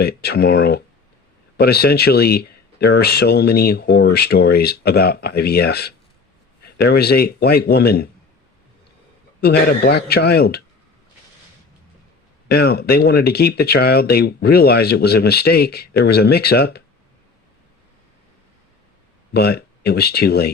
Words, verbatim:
tomorrow. But essentially, there are so many horror stories about I V F. There was a white woman who had a black child. Now, they wanted to keep the child. They realized it was a mistake. There was a mix-up. But it was too late.